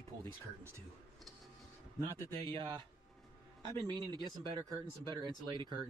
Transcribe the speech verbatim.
pull these curtains too. Not that they, uh, I've been meaning to get some better curtains, some better insulated curtains.